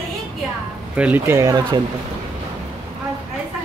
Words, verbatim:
Feliz que llegara ochenta.